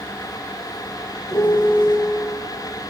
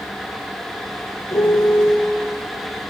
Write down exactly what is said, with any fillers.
(no speech)